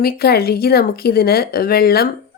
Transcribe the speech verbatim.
ഈ കഴുകി നമുക്കിതിന് വെള്ളം